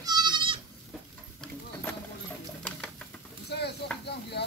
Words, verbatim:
Saya sok jam dia.